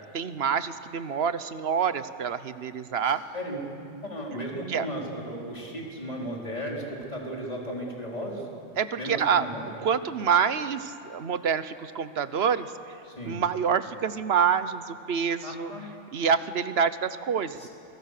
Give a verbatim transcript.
tem imagens que demoram, assim, horas para ela renderizar. Sério? Não, mesmo Que com é as os chips mais modernos, computadores altamente velozes? é porque Mesmo assim a demora? quanto mais moderno ficam os computadores, Sim. maior fica as imagens, o peso Ah, e a fidelidade das coisas.